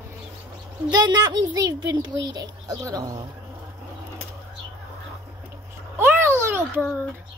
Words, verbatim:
Then that means they've been bleeding a little. Uh, or a little bird.